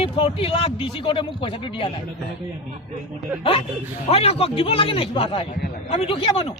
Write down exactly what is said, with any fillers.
forty lakh D C কোটে মোক পয়সাটো দিয়া নাই হয় না কক দিব লাগে না কিবা আমি দুখিয়া মানুহ